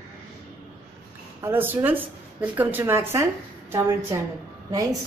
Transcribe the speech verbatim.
Hello students, welcome to Max and Tamil channel. ninth